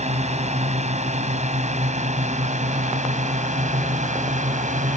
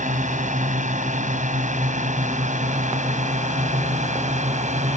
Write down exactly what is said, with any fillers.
(no speech)